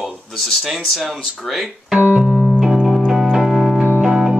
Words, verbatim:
The sustain sounds great.